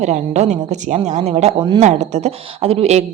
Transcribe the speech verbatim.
രണ്ടോ നിങ്ങൾക്ക് ചെയ്യാം. ഞാനിവിടെ ഒന്നെടുത്തത് അതൊരു എഗ്